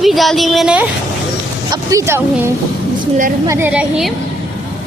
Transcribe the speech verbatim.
भी डाल दी मैंने, अब पीता हूँ। बिस्मिल्लाहिर्रहमानिर्रहीम।